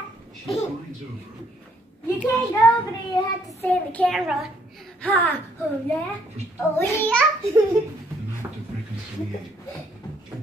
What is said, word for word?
She slides over. You can't go over there, you have to stay in the camera. Ha! Oh yeah? Oh yeah? An act of reconciliation.